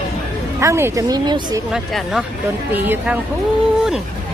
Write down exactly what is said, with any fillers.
ทางนี้จะมีมิวสิกเนาะจ้ะเนาะดนตรีอยู่ทางพูน